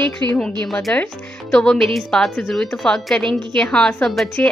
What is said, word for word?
देख रही होंगी मदर्स, तो वो मेरी इस बात से ज़रूर इत्तेफाक करेंगी कि हाँ सब बच्चे